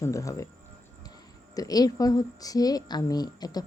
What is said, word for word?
সুন্দর হবে। তো এরপর হচ্ছে আমি একটা